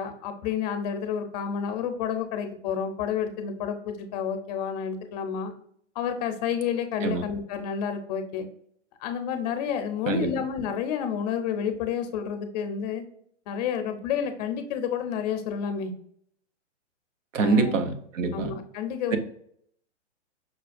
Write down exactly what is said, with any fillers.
அப்படின்னு அந்த இடத்துல ஒரு காமனா ஒரு புடவ கடைக்கு போறோம். புடவ எடுத்து இந்த புடவ புடிச்சிருக்கா? ஓகேவா? நான் எடுத்துக்கலாமா? அவர் க சைகையிலே கண்ல நிச்சயமா. காமிப்பார். நல்லாருக்கு ஓகே. அந்த மாரி நெறைய மொழி கண்டிப்பா. இல்லாம நெறைய நம்ம உணர்வுகள வெளிப்படையா சொல்றதுக்கு வந்து நெறைய இருக்கு. பிள்ளைகள கண்டிக்கிறது கூட நெறைய சொல்லலாமே! ஆ கண்டிப்பாங்க, கண்டிப்பா. ஆமா. கண்டிக்க